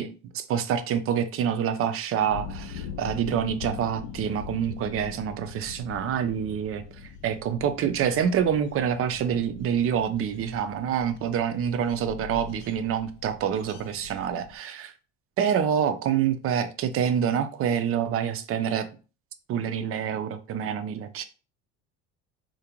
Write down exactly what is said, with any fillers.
spostarti un pochettino sulla fascia, ehm, di droni già fatti, ma comunque che sono professionali e ecco, un po' più cioè sempre comunque nella fascia degli degli hobby diciamo, no, un po' dro un drone usato per hobby, quindi non troppo per uso professionale. Però comunque che tendono a quello vai a spendere sulle mille euro più o meno, mille e c